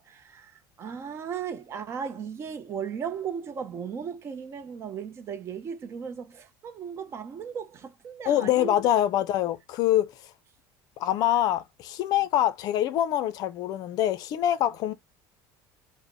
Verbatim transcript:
아, 아, 이게 원령공주가 모노노케 히메구나. 왠지 내 얘기 들으면서 아, 뭔가 맞는 것 같은데 어, 네, 아닌데. 맞아요, 맞아요. 그, 아마, 히메가, 제가 일본어를 잘 모르는데, 히메가 공,